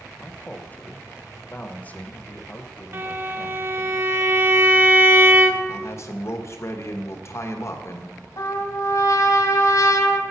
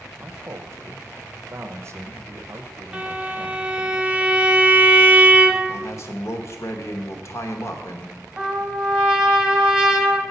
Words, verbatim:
A volte balancing without giving up control. I'll have some ropes ready and we'll tie him up and